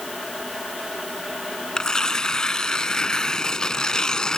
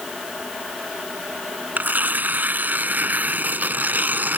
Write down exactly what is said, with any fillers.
(no speech)